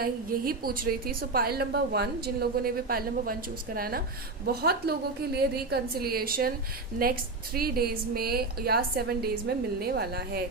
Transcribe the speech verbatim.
यही पूछ रही थी। सो पाइल नंबर वन, जिन लोगों ने भी पाइल नंबर वन चूज करा है ना, बहुत लोगों के लिए रिकंसिलिएशन नेक्स्ट थ्री डेज में या सेवन डेज में मिलने वाला है।